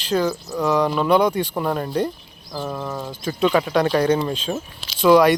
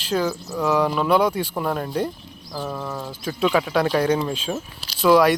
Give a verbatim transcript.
నున్నలో తీసుకున్నానండి చుట్టూ కట్టడానికి ఐరన్ మెష్. సో ఐదు